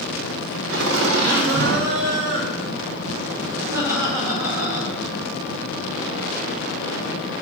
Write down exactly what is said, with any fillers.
(no speech)